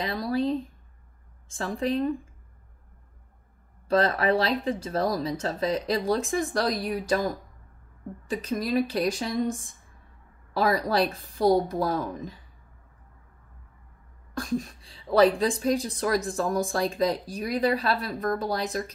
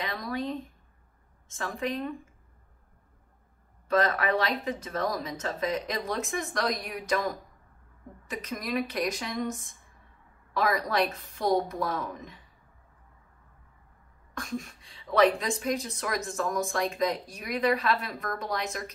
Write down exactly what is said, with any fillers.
family something, but I like the development of it. It looks as though you don't, the communications aren't like full blown. Like this Page of Swords is almost like that you either haven't verbalized or